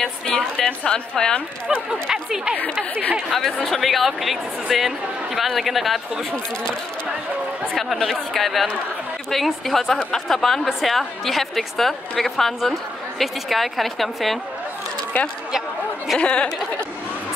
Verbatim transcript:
Jetzt die Dancer anfeuern. M C, M C. Aber wir sind schon mega aufgeregt, sie zu sehen. Die waren in der Generalprobe schon zu gut. Das kann heute noch richtig geil werden. Übrigens, die Holzachterbahn bisher die heftigste, die wir gefahren sind. Richtig geil, kann ich nur empfehlen. Gell? Ja.